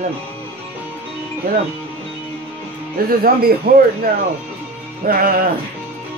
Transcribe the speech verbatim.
Get him. Get him. There's a zombie horde now. Ah.